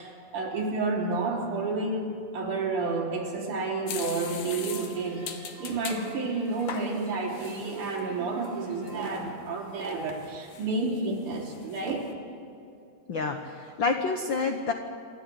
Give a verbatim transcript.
Uh, if you are not following our uh, exercise or the daily routine, we might feel, you know, very tightly, and a lot of diseases are out there, mainly fitness, right? Yeah, like you said, that